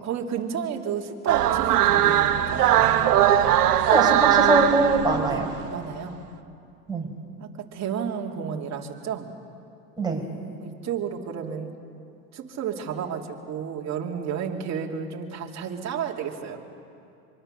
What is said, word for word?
거기 근처에도 숙박 숙박시설도 많아요. 많아요? 음. 아까 대왕공원이라 하셨죠? 네. 이쪽으로 그러면 숙소를 잡아가지고 여름 여행 계획을 좀 다 잘 잡아야 되겠어요.